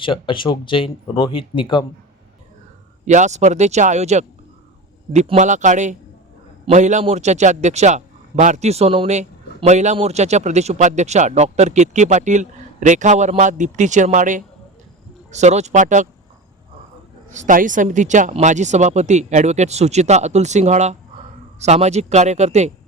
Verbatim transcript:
अशोक जैन, रोहित निकम. या स्पर्धेच्या आयोजक दीपमाला काळे, महिला मोर्चाच्या अध्यक्षा भारती सोनवणे, महिला मोर्चाच्या प्रदेश उपाध्यक्षा डॉक्टर केतकी पाटील, रेखा वर्मा, दीप्ती चिरमाडे, सरोज पाठक, स्थायी समितीच्या माजी सभापती ॲडव्होकेट सुचिता अतुल सिंघाडा, सामाजिक कार्यकर्ते